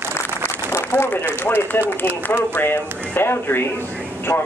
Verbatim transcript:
Performing their twenty seventeen program, Boundaries,